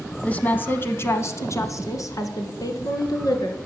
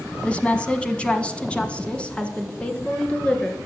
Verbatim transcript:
This message, addressed to justice, has been faithfully delivered.